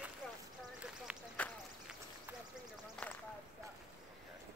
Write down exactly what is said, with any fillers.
It got turned to something else. You have to run the five steps.